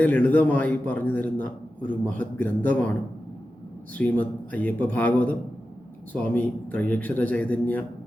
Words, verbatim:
ലളിതമായി പറഞ്ഞു തരുന്ന ഒരു മഹത് ഗ്രന്ഥമാണ് ശ്രീമദ് അയ്യപ്പ ഭാഗവതം. സ്വാമി ത്രയക്ഷര ചൈതന്യ